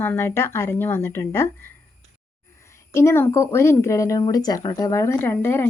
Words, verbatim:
നന്നായിട്ട് അരഞ്ഞു വന്നിട്ടുണ്ട്. ഇനി നമുക്ക് ഒരു ഇൻഗ്രീഡിയൻറ്റും കൂടി ചേർക്കണം കേട്ടോ. വെറും രണ്ടേ രണ്ട്